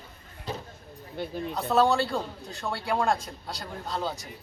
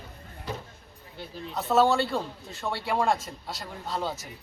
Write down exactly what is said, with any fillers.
আসসালামু আলাইকুম। তো সবাই কেমন আছেন? আশা করি ভালো আছেন।